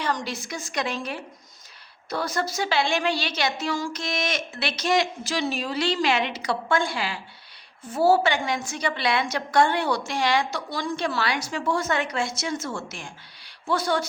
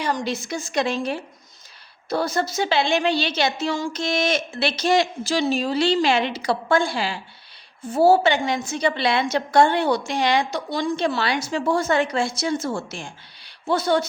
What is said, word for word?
हम डिस्कस करेंगे। तो सबसे पहले मैं ये कहती हूँ कि देखिए, जो न्यूली मैरिड कपल हैं वो प्रेगनेंसी का प्लान जब कर रहे होते हैं तो उनके माइंड्स में बहुत सारे क्वेश्चंस होते हैं। वो सोच